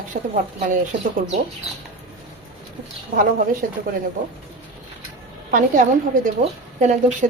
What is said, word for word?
একসাথে মানে সেদ্ধ করব, ভালোভাবে সেদ্ধ করে নেব। পানিটা এমনভাবে দেবো যেন একদম সেদ্ধ